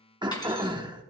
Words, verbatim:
(no speech)